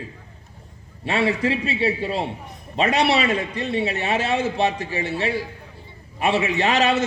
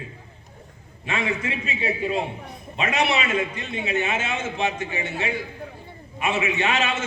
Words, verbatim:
நாங்கள் திருப்பி கேட்கிறோம், வட மாநிலத்தில் நீங்கள் யாராவது பார்த்து கேளுங்கள், அவர்கள் யாராவது